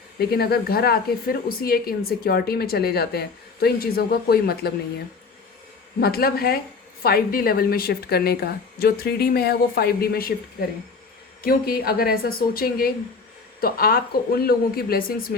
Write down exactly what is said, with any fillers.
लेकिन अगर घर आके फिर उसी एक इनसिक्योरिटी में चले जाते हैं तो इन चीज़ों का कोई मतलब नहीं है। मतलब है फाइव डी लेवल में शिफ्ट करने का, जो थ्री डी में है वो फाइव डी में शिफ्ट करें, क्योंकि अगर ऐसा सोचेंगे तो आपको उन लोगों की ब्लेसिंग्स